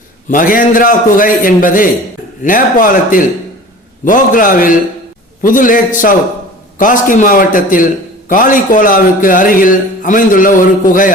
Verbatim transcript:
மகேந்திரா குகை என்பது நேபாளத்தில் போக்ராவில் புது லேக் சவுத் காஸ்கி மாவட்டத்தில் காலிகோலாவுக்கு அருகில் அமைந்துள்ள ஒரு குகை